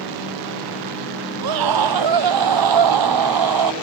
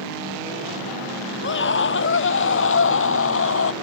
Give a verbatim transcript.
(no speech)